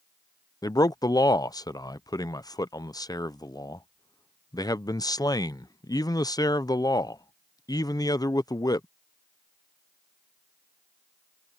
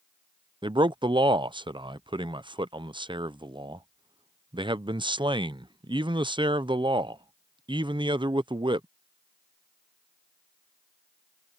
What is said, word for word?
"They broke the law," said I, putting my foot on the stair of the law. "They have been slain, even the stair of the law, even the other with the whip."